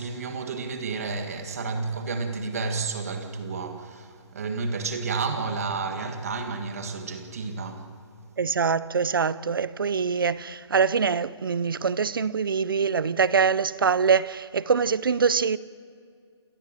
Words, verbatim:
il mio modo di vedere sarà ovviamente diverso dal tuo. Eh, noi percepiamo la realtà in maniera soggettiva. Esatto, esatto. E poi eh, alla fine nel contesto in cui vivi, la vita che hai alle spalle, è come se tu indossi